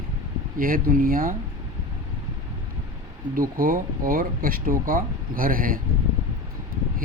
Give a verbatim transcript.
यह दुनिया दुखों और कष्टों का घर है।